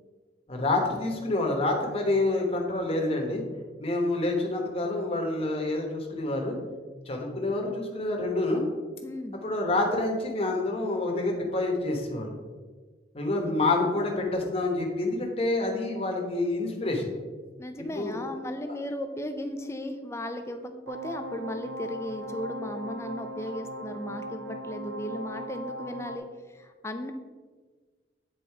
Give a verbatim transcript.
రాత్రి తీసుకునేవాళ్ళు. రాత్రి మరి కంట్రోల్ లేదులెండి. మేము లేచినంత కాలం వాళ్ళు ఏదో చూసుకునేవారు. చదువుకునేవారు, చూసుకునేవారు రెండూను. హ్మ్. అప్పుడు రాత్రి నుంచి మేమందరం ఒక దగ్గర డిపాజిట్ చేసేవాళ్ళం. ఇదిగో మాకు కూడా పెట్టేస్తున్నామని చెప్పి. ఎందుకంటే అది వాళ్ళకి ఇన్‌స్పిరేషన్. నిజమే. ఇప్పుడు ఆ! మళ్ళీ మీరు ఉపయోగించి వాళ్ళకివ్వకపోతే అప్పుడు మళ్ళీ తిరిగి చూడు మా అమ్మ, నాన్న ఉపయోగిస్తున్నారు మాకివ్వట్లేదు. వీళ్ళ మాట ఎందుకు వినాలి అన్న